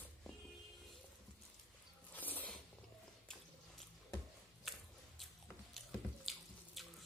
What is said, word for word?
(no speech)